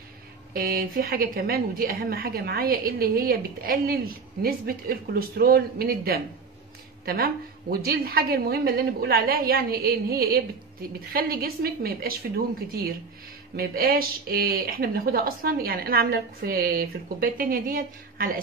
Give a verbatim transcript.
آه في حاجه كمان ودي اهم حاجه معايا، اللي هي بتقلل نسبه الكوليسترول من الدم. تمام. ودي الحاجه المهمه اللي انا بقول عليها، يعني ايه ان هي ايه بتخلي جسمك ما يبقاش فيه دهون كتير، ما يبقاش إيه احنا بناخدها اصلا. يعني انا عامله لكم في في الكوبايه الثانيه ديت على